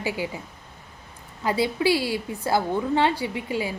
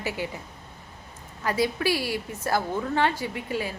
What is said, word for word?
கேட்டேன். அது எப்படி பிசா ஒரு நாள் ஜெபிக்கலைன்னா